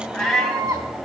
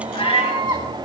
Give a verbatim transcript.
Bye.